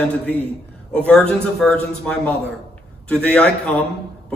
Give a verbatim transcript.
unto thee, O Virgins of Virgins, my mother, to thee I come,